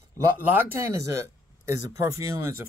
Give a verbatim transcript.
L'Occitane is a is a perfume. It's a